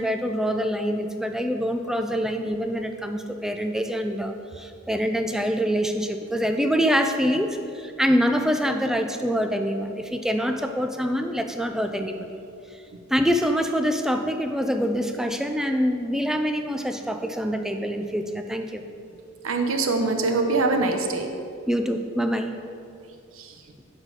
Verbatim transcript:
where to draw the line. It's better you don't cross the line even when it comes to parentage and uh, parent and child relationship, because everybody has feelings and none of us have the rights to hurt anyone. If we cannot support someone, let's not hurt anybody. Thank you so much for this topic. It was a good discussion and we'll have many more such topics on the table in future. Thank you. Thank you so much. I hope you have a nice day. You too. Bye bye.